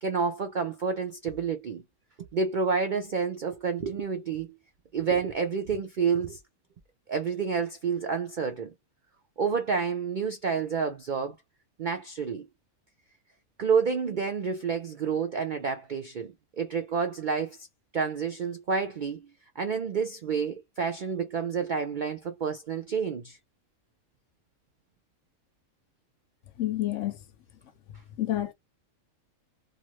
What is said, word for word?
can offer comfort and stability. They provide a sense of continuity when everything feels everything else feels uncertain. Over time, new styles are absorbed naturally. Clothing then reflects growth and adaptation. It records life's transitions quietly, and in this way, fashion becomes a timeline for personal change. Yes, that